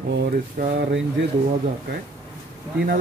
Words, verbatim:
और इसका रेंज है दो हज़ार का है, तीन